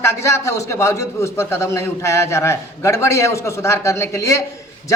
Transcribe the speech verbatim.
कागजात है, उसके बावजूद भी उस पर कदम नहीं उठाया जा रहा है। गड़बड़ी है, उसको सुधार करने के लिए